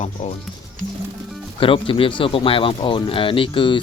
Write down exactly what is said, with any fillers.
បងប្អូនគោរពជំរាបសួរពុកម៉ែបងប្អូននេះគឺ